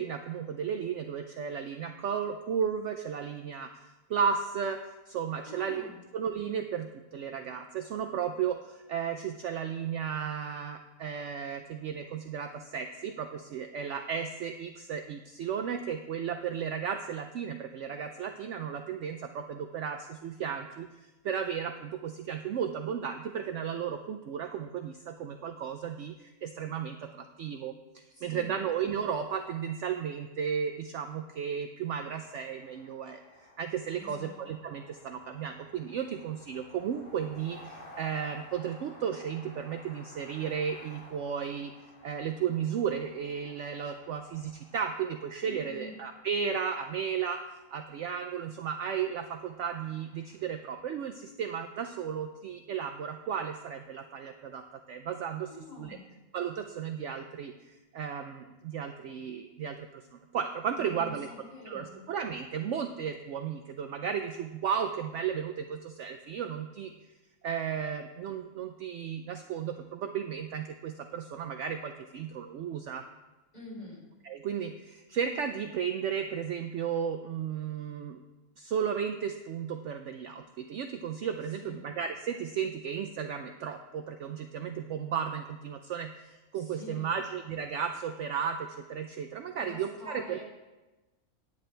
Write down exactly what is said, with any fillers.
comunque delle linee dove c'è la linea curve, c'è la linea plus, insomma c'è la linea, sono linee per tutte le ragazze, sono proprio, eh, c'è la linea eh, che viene considerata sexy, proprio sì, è la S X Y, che è quella per le ragazze latine, perché le ragazze latine hanno la tendenza proprio ad operarsi sui fianchi per avere appunto questi fianchi molto abbondanti, perché nella loro cultura comunque è vista come qualcosa di estremamente attrattivo, sì. Mentre da noi in Europa tendenzialmente diciamo che più magra sei meglio è, anche se le cose poi lentamente stanno cambiando. Quindi io ti consiglio comunque di, eh, oltretutto Shein ti permette di inserire i tuoi Eh, le tue misure e il, la tua fisicità, quindi puoi scegliere a pera, a mela, a triangolo, insomma hai la facoltà di decidere proprio, e lui il sistema da solo ti elabora quale sarebbe la taglia più adatta a te, basandosi sulle valutazioni di altri ehm, di, altri, di altre persone. Poi per quanto riguarda le tue, allora, sicuramente molte tue amiche dove magari dici wow che bella è venuta in questo selfie, io non ti Eh, non, non ti nascondo che probabilmente anche questa persona magari qualche filtro lo usa, mm-hmm. Okay? Quindi cerca di prendere per esempio mh, solamente spunto per degli outfit. Io ti consiglio per esempio di magari, se ti senti che Instagram è troppo, perché oggettivamente bombarda in continuazione con queste sì. immagini di ragazze operate eccetera eccetera, magari di optare per